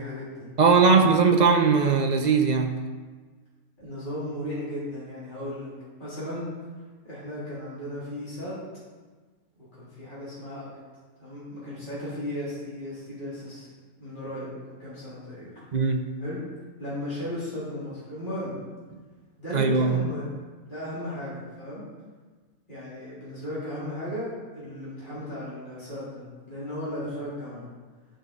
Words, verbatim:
اه انا اعرف النظام بتاعهم آه، لذيذ يعني. النظام مريح جدا، يعني هقولك مثلا احنا كان عندنا في سات، وكان في حاجة اسمها اكت. تمام، ما كانش ساعتها في اي اس تي. اي اس تي ده لسه من قريب، من كام سنة تقريبا. مم. حلو. لما شالوا السات المصري، المهم ده اللي ايوه. امتحانه مهم. ده اهم حاجة، فاهم؟ يعني بالنسبة لك اهم حاجة الامتحان بتاع السات ده، لان هو اللي هيدخلك جامعة.